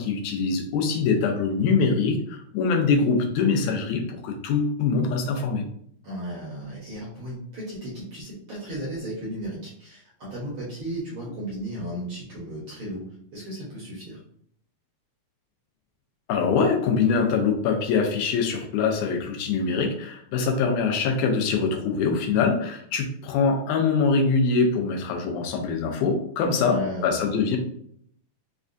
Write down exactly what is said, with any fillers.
qui utilisent aussi des tableaux numériques ou même des groupes de messagerie pour que tout le monde reste informé. Ouais, ouais, ouais. Et alors pour une petite équipe, tu sais, pas très à l'aise avec le numérique, un tableau papier, tu vois, combiné à un outil comme euh, Trello, est-ce que ça peut suffire? Alors ouais, combiner un tableau de papier affiché sur place avec l'outil numérique, ben, ça permet à chacun de s'y retrouver au final. Tu prends un moment régulier pour mettre à jour ensemble les infos. Comme ça, ben, Ouais. ça devient